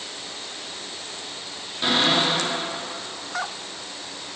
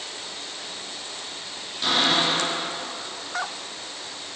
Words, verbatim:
(no speech)